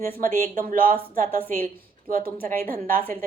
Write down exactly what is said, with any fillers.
बिझनेसमध्ये एकदम लॉस जात असेल किंवा तुमचा काही धंदा असेल